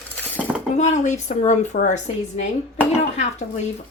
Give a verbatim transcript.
We want to leave some room for our seasoning, but you don't have to leave